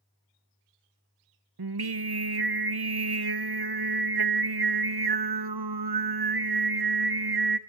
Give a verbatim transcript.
(no speech)